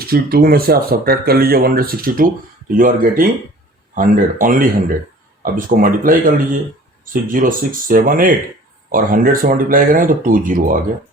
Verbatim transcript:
Sixty two में से आप सब्ट्रैक्ट कर लीजिए वन हंड्रेड सिक्सटी टू, तो you are getting hundred, only hundred. अब इसको मल्टीप्लाई कर लीजिए, six zero six seven eight और हंड्रेड से मल्टीप्लाई करेंगे तो टू जीरो आ गया।